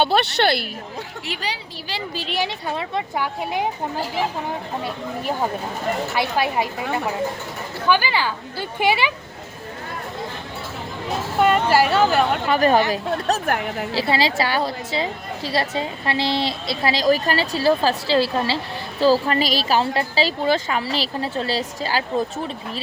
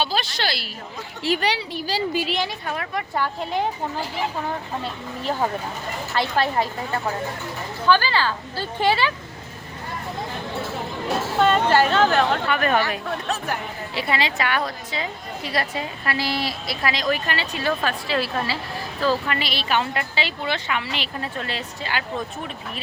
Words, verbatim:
অবশ্যই even even biryani খাওয়ার পর চা খেলে কোনোদিন কোনো মানে ইয়ে হবে না, হাইফাই হাইফাইটা করে না, হবে না। তুই খেয়ে দেখ, জায়গা হবে আমার, হবে হবে এখানে চা হচ্ছে, ঠিক আছে। এখানে এখানে ওইখানে ছিল ফার্স্টে ওইখানে, তো ওখানে এই কাউন্টারটাই পুরো সামনে এখানে চলে এসছে, আর প্রচুর ভিড়।